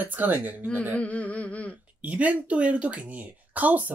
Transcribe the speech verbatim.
つかないんだよね、みんなね。うんうんうんうん、イベントをやるときに、カオス